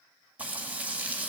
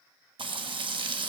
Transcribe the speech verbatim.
(no speech)